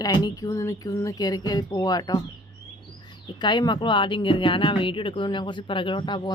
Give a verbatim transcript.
ലൈനിൽ ക്യൂ നിന്ന് ക്യൂ നിന്ന് കയറി കയറി പോവാം കേട്ടോ. ഇക്കായും മക്കളും ആദ്യം കയറി. ഞാൻ ആ വീഡിയോ എടുക്കുന്നതുകൊണ്ട് ഞാൻ കുറച്ച് പിറകിലോട്ടാണ് പോകുന്നത്.